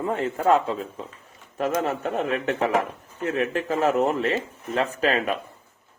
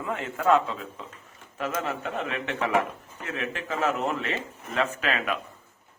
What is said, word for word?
ಈ ತರ ಹಾಕೋಬೇಕು. ತದನಂತರ ರೆಡ್ ಕಲರ್, ಈ red colour only left hand